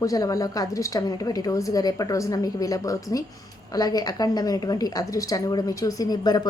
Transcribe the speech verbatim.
పూజల వల్ల ఒక అదృష్టమైనటువంటి రోజుగా రేపటి రోజున మీకు వెళ్ళబోతుంది. అలాగే అఖండమైనటువంటి అదృష్టాన్ని కూడా మీరు చూసి నిబ్బరపో